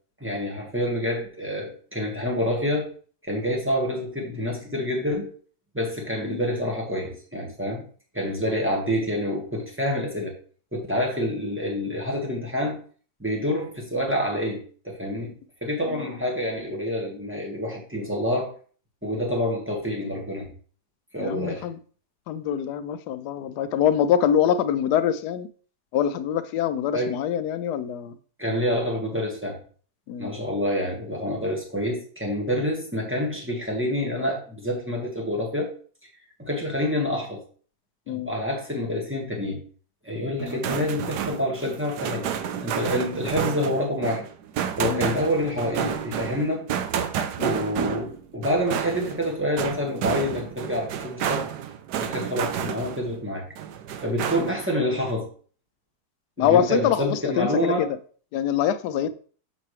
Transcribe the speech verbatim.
يعني حرفيًا بجد آآ كان امتحان الجغرافيا كان جاي صعب لناس كتير لناس كتير جدًا، بس كان بالنسبة لي صراحة كويس، يعني أنت فاهم؟ كان بالنسبة لي عدّيت يعني وكنت فاهم الأسئلة، كنت عارف ال ال حاطط الامتحان بيدور في السؤال على إيه، أنت فاهمني؟ فدي طبعًا حاجة يعني قليلة إن إن الواحد يوصل لها، وده طبعًا توفيق من ربنا في يا الأول عم والآخر. الحمد الحمد لله ما شاء الله والله. طب هو الموضوع كان له علاقة بالمدرس يعني؟ هو اللي حببك فيها مدرس أيوه. معين يعني والّا؟ كان ليها علاقة بالمدرس فعلًا، ما إمم. شاء الله يعني بصراحة مدرس كويس، كان مدرس ما كانش بيخلّيني إن أنا بالذات في مادة الجغرافيا، ما كانش بيخلّيني إن أنا أحفظ، إمم. على عكس المدرسين التانيين، يقول لك أنت لازم تحفظ علشان تعرف تنجح، أنت ال الحفظ هو رقم واحد. هو كان الأول يح يفهّمنا و وبعد ما تحل أنت كذا سؤال مثلًا وعايز إنك ترجع تشوف الشرح، كان خلاص المواد تثبت معاك، فبتكون أحسن من اللي حفظ، ما إن هو أنت أصل أنت لو بتثبّت حفظت هتنسى كده، المعلومة. كده. يعني اللي هيحفظ هين